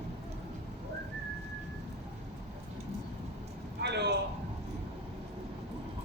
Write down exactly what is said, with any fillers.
Alo.